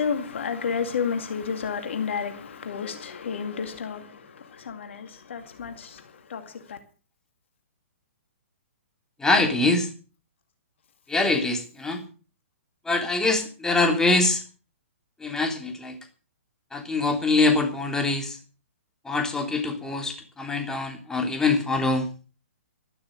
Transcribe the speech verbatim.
aggressive messages or indirect posts aimed to stop someone else. That's much toxic pattern. Yeah, it is. Really, it is, you know. But I guess there are ways to imagine it, like talking openly about boundaries, what's okay to post, comment on, or even follow.